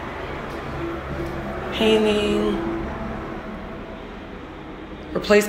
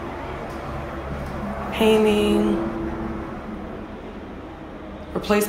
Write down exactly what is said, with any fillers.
painting, replace